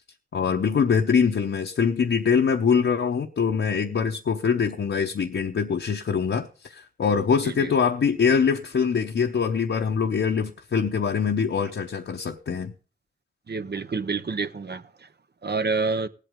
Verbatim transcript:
और बिल्कुल बेहतरीन फिल्म है। इस फिल्म की डिटेल मैं भूल रहा हूँ, तो मैं एक बार इसको फिर देखूंगा, इस वीकेंड पे कोशिश करूंगा। और हो जी सके जी। तो आप भी एयरलिफ्ट फिल्म देखिए, तो अगली बार हम लोग एयरलिफ्ट फिल्म के बारे में भी और चर्चा कर सकते हैं। जी बिल्कुल बिल्कुल देखूंगा। और